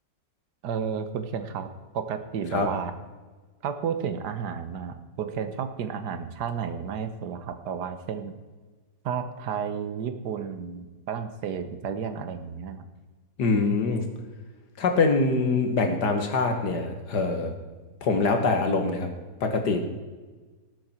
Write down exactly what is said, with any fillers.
เออคุณเคนครับปกติครับแบบว่าถ้าพูดถึงอาหารนะคุณเคนชอบกินอาหารชาติไหนมากที่สุดล่ะครับแบบว่าเช่นชาติไทยญี่ปุ่นฝรั่งเศสอิตาเลียนอะไรอย่างเงี้ยอืมถ้าเป็นแบ่งตามชาติเนี่ยเออผมแล้วแต่อารมณ์เลยครับปกติ